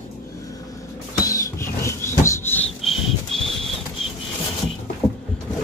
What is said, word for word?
(no speech)